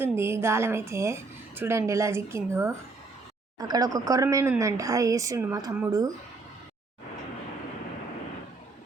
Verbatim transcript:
ఉంది గాలం అయితే చూడండి ఎలా చిక్కిందో. అక్కడ ఒక కొర్రమేను ఉందంట, వేస్తుండు మా తమ్ముడు.